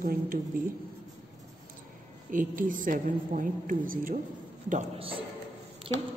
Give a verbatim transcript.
going to be eighty-seven point two zero dollars. Okay.